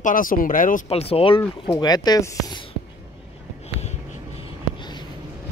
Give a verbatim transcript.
Para sombreros, para el sol, juguetes.